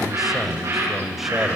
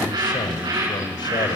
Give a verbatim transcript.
The sun is throwing shadows.